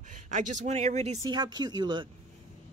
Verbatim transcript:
I just want everybody to see how cute you look.